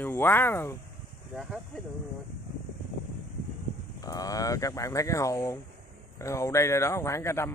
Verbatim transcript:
Nhiều quá rồi. Dạ hết thấy được rồi. Ờ, các bạn thấy cái hồ không? Cái hồ đây là đó khoảng cả trăm